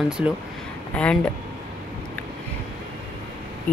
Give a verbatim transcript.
మనసులో. అండ్